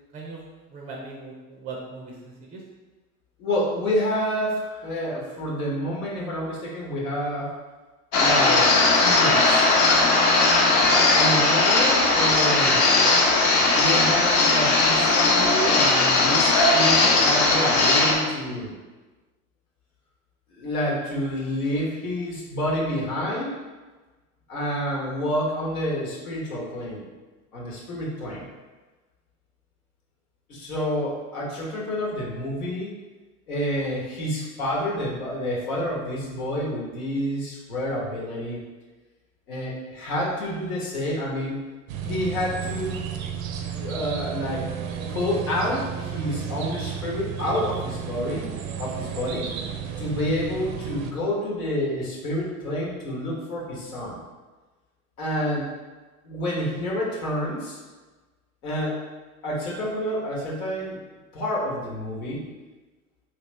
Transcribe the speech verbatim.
Can you remind me what movies and series? Well, we have uh, for the moment, if I'm not mistaken, we have uh, two movies. In January, uh, we have uh, this family and these two are collaborating to like to leave his body behind and walk on the spiritual plane, on the spirit plane. So at certain point of the movie, uh, his father, the, the father of this boy with this rare ability, uh, had to do the same. I mean, he had to uh, like pull out his own spirit out of his body, of his body, to be able to go to the spirit plane to look for his son. And when he returns, and at certain, at certain part of the movie,